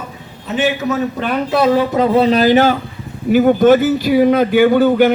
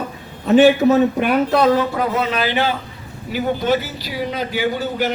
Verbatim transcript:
అనేకమైన ప్రాంతాల్లో ప్రభు నాయన నీవు బోధించి ఉన్న దేవుడు గన